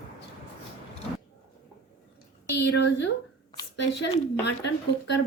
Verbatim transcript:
ఈరోజు special mutton cooker